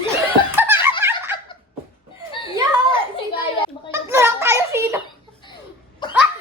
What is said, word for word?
Yeah! Tatlo lang tayo sino?